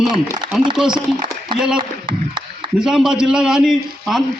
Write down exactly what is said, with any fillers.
అందుకోసం ఇలా నిజామాబాద్ జిల్లా కానీ